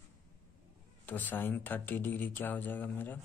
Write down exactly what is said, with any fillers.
तो sine thirty degree क्या हो जाएगा मेरा